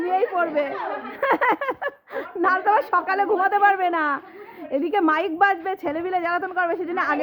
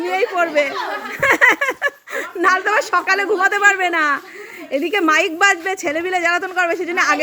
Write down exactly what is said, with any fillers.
নিয়েই পড়বে, নাহলে তো সকালে ঘুমাতে পারবে না। এদিকে মাইক বাজবে, ছেলেপিলে জ্বালাতন করবে, সেজন্য আগে